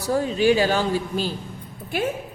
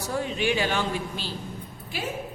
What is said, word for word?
So read along with me. Okay.